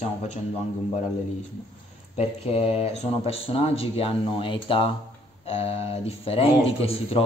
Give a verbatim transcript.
stiamo facendo anche un parallelismo, perché sono personaggi che hanno età eh, differenti, molto che differenti. Si trovano